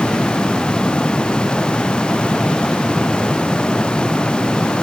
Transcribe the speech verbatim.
(no speech)